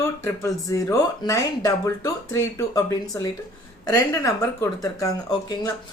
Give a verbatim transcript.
Two triple zero nine double two three two அப்படின்னு சொல்லிட்டு ரெண்டு நம்பர் கொடுத்துருக்காங்க. ஓகேங்களா.